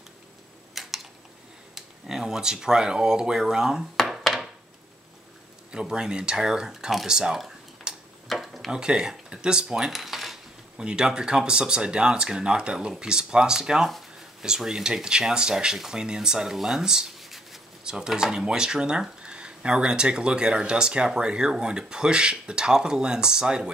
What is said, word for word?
And once you pry it all the way around, it'll bring the entire compass out. Okay, at this point, when you dump your compass upside down, it's going to knock that little piece of plastic out. This is where you can take the chance to actually clean the inside of the lens. So if there's any moisture in there. Now we're going to take a look at our dust cap right here. We're going to push the top of the lens sideways.